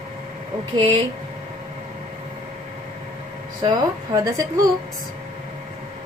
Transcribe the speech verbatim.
Okay. So, how does it look?